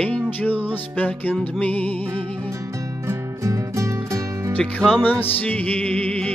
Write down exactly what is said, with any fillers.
Angels beckoned me to come and see